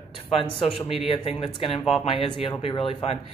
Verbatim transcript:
fun social media thing that's going to involve my Izzy. It'll be really fun.